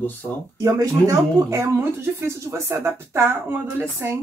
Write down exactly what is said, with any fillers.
E ao mesmo tempo é muito difícil de você adaptar um adolescente